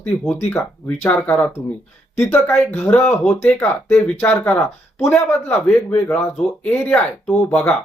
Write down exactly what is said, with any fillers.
ती होती का विचार करा तुम्ही. तिथं काही घरं होते का ते विचार करा. पुण्यामधला वेगवेगळा जो एरिया आहे तो बघा.